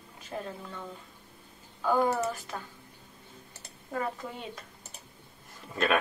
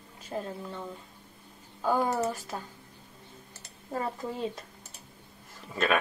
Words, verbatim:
Cerem nou. Ăsta. Gratuit. Gratuit.